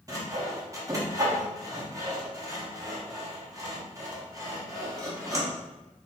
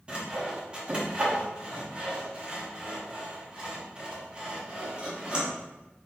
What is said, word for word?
(no speech)